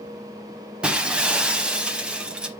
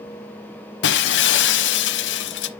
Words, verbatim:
(no speech)